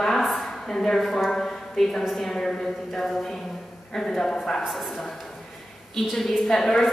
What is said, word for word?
flaps, and therefore they come standard with the double pane or the double flap system. Each of these pet doors